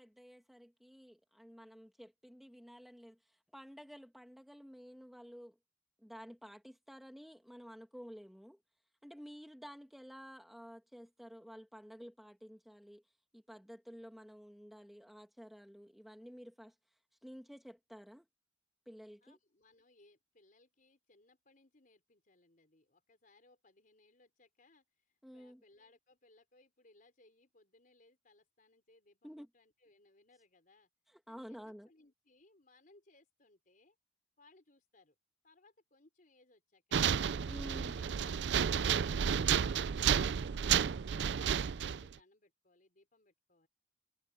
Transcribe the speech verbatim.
పెద్దయ్యేసరికి ఆహ్, మనం చెప్పింది వినాలని లేదు. పండగలు, పండగలు మెయిన్ వాళ్ళు దాన్ని పాటిస్తారని మనం అనుకోలేము. అంటే మీరు దానికెలా ఆహ్, చేస్తారో వాళ్ళు పండగలు పాటించాలి, ఈ పద్ధతుల్లో మనం ఉండాలి, ఆచారాలు ఇవన్నీ మీరు ఫస్ట్ నుంచే చెప్తారా ఆ! పిల్లలకి? మనం ఏ పిల్లలకి చిన్నప్పటి నుంచి నేర్పించాలండి అది. ఒక్కసారి ఓ పదిహేను ఏళ్ళొచ్చాక పి హ్మ్. పిల్లాడికో, పిల్లకో ఇప్పుడు ఇలా చెయ్యి, పొద్దున్నే లేచి తలస్నానం చేయి, దీపం పెట్టు అంటే విన వినరు గదా! అవునవును. చిన్నప్పటి నుంచి మనం చేస్తుంటే వాళ్ళు చూస్తారు. తర్వాత కొంచెం ఏజొచ్చాక దండం పెట్టుకోవాలి, దీపం పెట్టుకోవాలి.